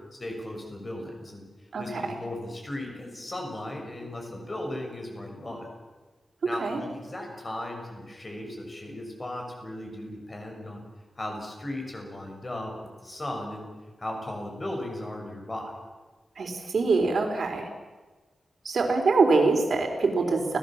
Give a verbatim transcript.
stay close to the buildings, and this will Okay. hold the street gets sunlight unless the building is right above it. Now, Okay. the exact times and the shapes of shaded spots really do depend on how the streets are lined up with the sun and how tall the buildings are nearby. I see. Okay. So, are there ways that people design